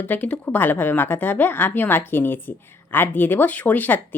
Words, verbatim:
এটা কিন্তু খুব ভালোভাবে মাখাতে হবে। আমিও মাখিয়ে নিয়েছি। আর দিয়ে দেবো সরিষার তেল।